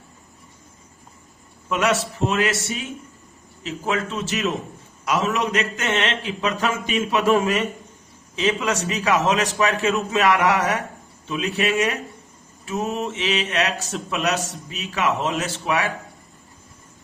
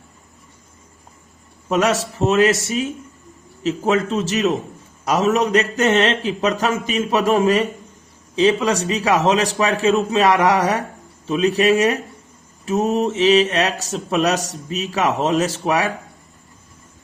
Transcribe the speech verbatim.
Plus four A C equal to zero. अब हम लोग देखते हैं कि प्रथम तीन पदों में a प्लस बी का होल स्क्वायर के रूप में आ रहा है, तो लिखेंगे to A x plus B का होल स्क्वायर